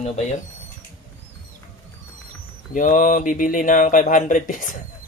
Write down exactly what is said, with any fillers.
Ano ba yun? Yung bibili ng five hundred pesos.